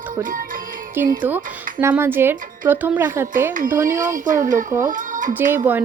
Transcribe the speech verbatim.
করি, কিন্তু নামাজের প্রথম রাকাতে ধনী হোক বড় লোক হোক যেই বয়